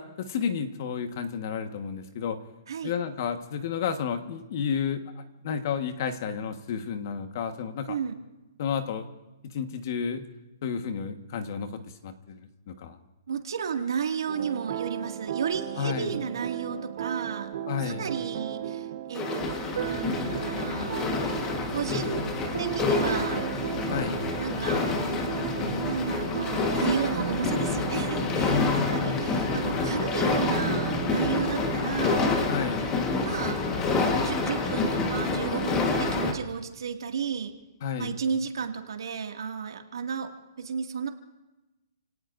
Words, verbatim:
すぐにそういう感じになられると思うんですけど、はい。それがなんか続くのが、その、い言う、あ、何かを言い返した間の数分なのか、そのなんか、うん。その後一日中そういう風に感情が残ってしまっているのか。もちろん内容にもよります。よりヘビーはい。な内容とか、かなはい。り、えっと個人的には、はい。なんか内容の重さですよね。あの、はっきりな内容だったら、はい。まあ、きゅうじゅっぷんとかじゅうごふんとかで気持ちが落ち着いたり、ま、いはい。ちにじかんとかで、ああ、あな別にそんな